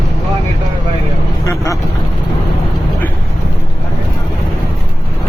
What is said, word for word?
বাইরে